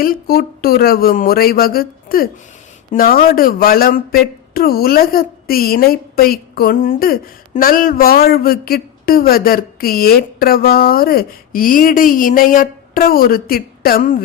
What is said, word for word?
கூட்டுறவு முறை வகுத்து நாடு வளம் பெற்று உலகத்து இணைப்பை கொண்டு நல்வாழ்வு கிட்டுவதற்கு ஏற்றவாறு ஈடு இணையற்ற ஒரு திட்டம்